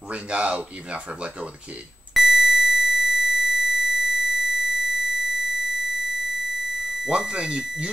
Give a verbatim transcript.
ring out even after I've let go of the key. One thing you